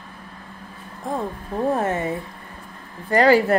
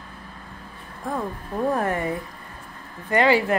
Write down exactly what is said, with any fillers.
Oh boy. Very, very.